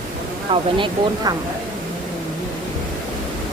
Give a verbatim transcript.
เข้าไปในโกนถ้ำ